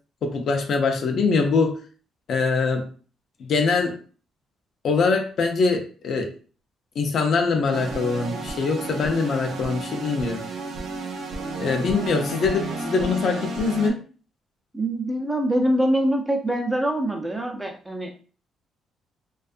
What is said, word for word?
kopuklaşmaya başladı. Bilmiyorum, bu e, genel olarak bence e, insanlarla mı alakalı olan bir şey, yoksa benimle mi alakalı olan bir şey, bilmiyorum. E, bilmiyorum. Siz de, siz de bunu fark ettiniz mi? Bilmem, benim deneyimim pek benzer olmadı ya. Ben, hani